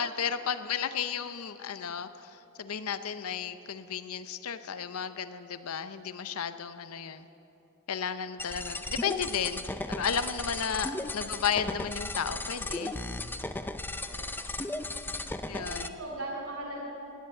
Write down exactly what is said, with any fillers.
Pero 'pag malaki yung ano, sabihin natin may convenience store ka, yung mga gano'n, 'di ba? Hindi masyadong ano 'yun, kailangan mo talagang depende din, pero alam mo naman na nagbabayad naman yung tao, puwede. 'Yun.